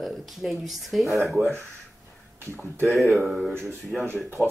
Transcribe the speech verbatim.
qu'il a illustré. À la gouache, qui coûtait, euh, je me souviens, j'ai trois